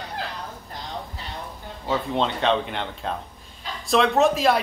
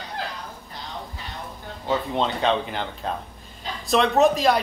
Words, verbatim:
Or if you want a cow, we can have a cow. So I brought the idea.